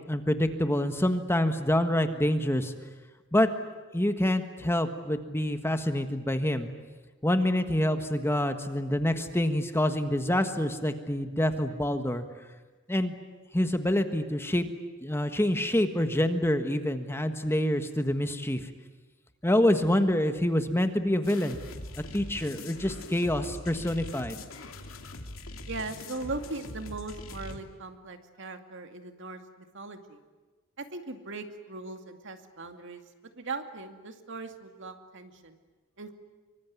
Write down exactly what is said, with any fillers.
unpredictable, and sometimes downright dangerous, but you can't help but be fascinated by him. One minute he helps the gods, and then the next thing he's causing disasters like the death of Baldur. And his ability to shape, uh, change shape or gender even adds layers to the mischief. I always wonder if he was meant to be a villain, a teacher, or just chaos personified. Yes, well, Loki is the most morally complex character in the Norse mythology. I think he breaks rules and tests boundaries, but without him, the stories would lack tension and